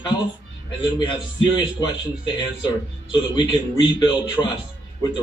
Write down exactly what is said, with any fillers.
health, and then we have serious questions to answer so that we can rebuild trust